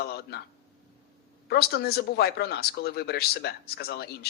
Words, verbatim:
одна. «Просто не забувай про нас, коли вибереш себе», – сказала інша.